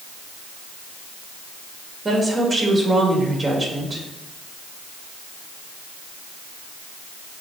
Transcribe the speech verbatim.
Let us hope she was wrong in her judgment.